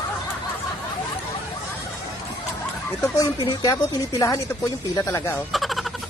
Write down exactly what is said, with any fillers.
Ito po yung pinil, kaya po pinipilahan, ito po yung pila talaga, oh.